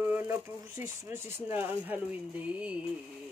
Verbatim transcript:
Uh, napusis-pusis na ang Halloween Day.